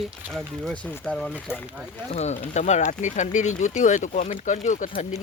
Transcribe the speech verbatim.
અને દિવસે ઉતારવાનું ચાલુ. તમારે રાતની ઠંડીની જોતી હોય તો કોમેન્ટ કરજો કે ઠંડી